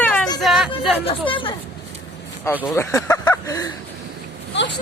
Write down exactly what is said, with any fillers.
Za, za, za, za. A, dobra.